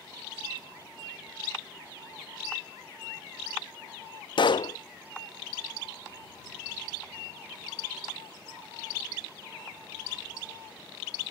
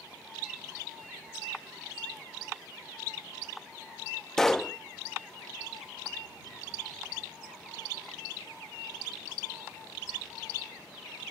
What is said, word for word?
(no speech)